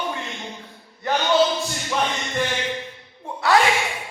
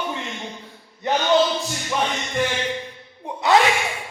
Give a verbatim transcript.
kurimbuka yari uwo gucirwaho iteka ariko